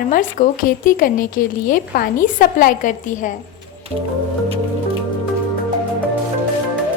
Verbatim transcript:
Farmers को खेती करने के लिए पानी सप्लाई करती है।